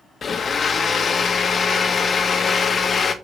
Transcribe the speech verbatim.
(no speech)